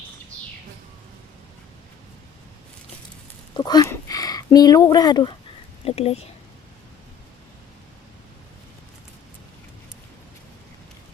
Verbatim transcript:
ทุกคนมีลูกด้วยค่ะดูเล็กๆ